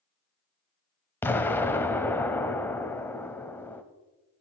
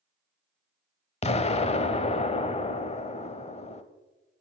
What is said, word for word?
(no speech)